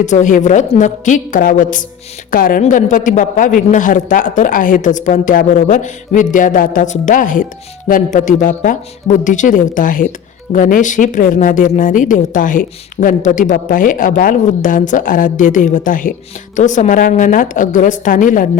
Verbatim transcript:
हे व्रत नक्की करावंच, कारण गणपती बाप्पा विघ्नहर्ता तर आहेतच, पण त्याबरोबर विद्यादाता सुद्धा आहेत. गणपती बाप्पा बुद्धीची देवता आहेत. गणेश ही प्रेरणा देणारी देवता आहे. गणपती बाप्पा हे अबाल वृद्धांचं आराध्य दैवत आहे. तो समरांगणात अग्रस्थानी लढणार